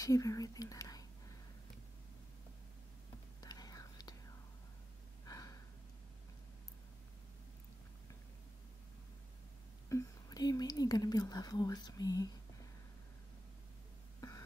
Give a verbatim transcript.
achieve everything that I that I have to. What do you mean you're gonna be level with me?